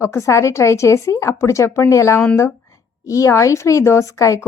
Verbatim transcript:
ఒకసారి ట్రై చేసి అప్పుడు చెప్పండి ఎలా ఉందో. ఈ ఆయిల్ ఫ్రీ దోసకాయ